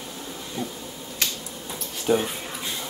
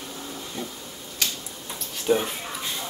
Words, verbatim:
stuff.